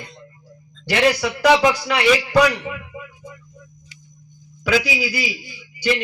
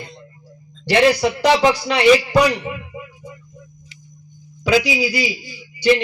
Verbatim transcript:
જ્યારે સત્તા પક્ષના એક પણ પ્રતિનિધિ